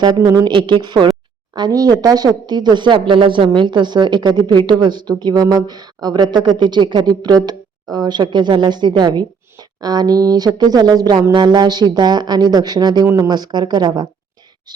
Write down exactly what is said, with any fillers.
असतात म्हणून एक एक फळ आणि यथाशक्ती जसे आपल्याला जमेल तसं एखादी भेटवस्तू किंवा मग व्रतकथेची एखादी प्रत शक्य झाल्यास ती द्यावी आणि शक्य झाल्यास ब्राह्मणाला शिधा आणि दक्षिणा देऊन नमस्कार करावा.